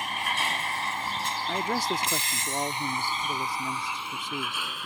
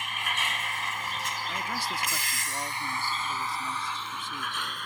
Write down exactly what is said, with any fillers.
I address this question to all whom this pitiless menace pursues.